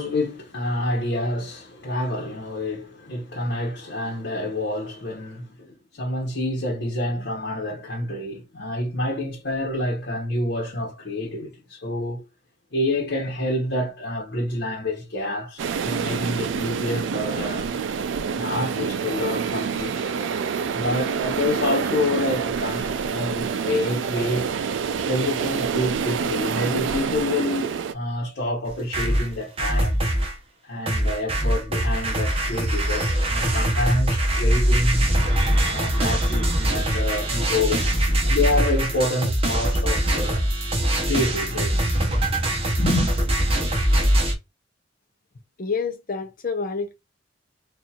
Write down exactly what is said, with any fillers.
with uh, ideas travel. You know, it, it connects and uh, evolves. When someone sees a design from another country, uh, it might inspire like a new version of creativity. So A I can help that uh, bridge language gaps, you know, making it easier for uh, artists to learn from each other. But uh, there's also like a concern, you know, if A I creates everything too quickly, maybe people will uh, stop appreciating the time and the effort behind the creative work. You know, sometimes waiting, uh, practicing, and uh, ego, they are the important parts of uh, creative journey. Yes, that's a valid